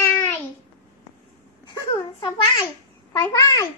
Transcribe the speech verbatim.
Sao vai? Phải vai.